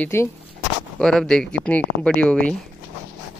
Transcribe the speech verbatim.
थी और अब देख कितनी बड़ी हो गई।